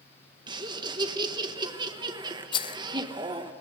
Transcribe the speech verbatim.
(no speech)